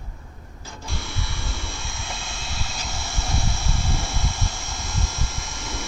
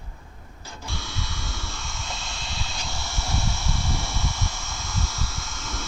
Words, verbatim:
(no speech)